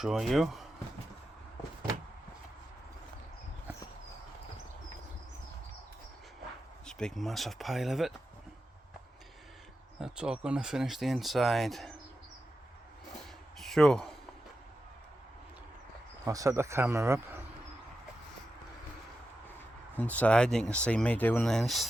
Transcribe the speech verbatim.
show you. This big massive pile of it. That's all going to finish the inside. So I'll set the camera up inside. You can see me doing this